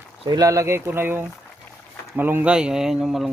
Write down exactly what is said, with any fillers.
So ilalagay ko na yung malunggay. Ayan yung malunggay.